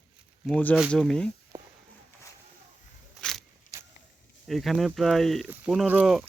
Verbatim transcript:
মৌজার জমি। এখানে প্রায় পনেরো